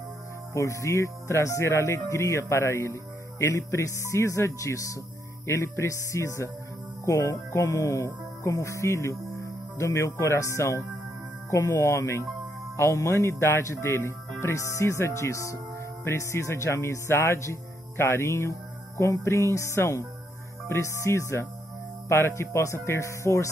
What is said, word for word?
por vir trazer alegria para ele. Ele precisa disso. Ele precisa, com, como, como filho do meu coração, como homem, a humanidade dele precisa disso. Precisa de amizade, carinho, compreensão. Precisa para que possa ter força